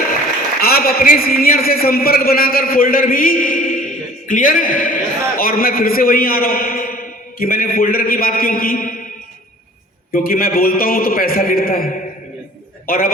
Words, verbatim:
आप अपने सीनियर से संपर्क बनाकर फोल्डर भी क्लियर है। और मैं फिर से वहीं आ रहा हूं कि मैंने फोल्डर की बात क्यों की, क्योंकि मैं बोलता हूं तो पैसा गिरता है। और अब